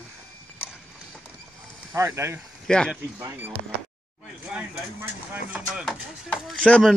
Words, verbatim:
All right, Dave. Yeah. You got these banging on now. Wait, the same, Dave. Make them same as the mud. Seven.